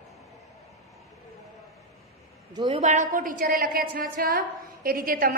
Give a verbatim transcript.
જોયું બાળકો, ટીચરે લખ્યા છ છ એ રીતે તમારે